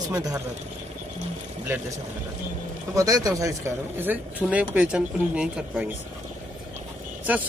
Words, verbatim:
इसमें धार रहता है, ब्लेड जैसा धार रहता है, तो बताया था साइज का, इसे छूने पहचान नहीं कर पाएंगे सर।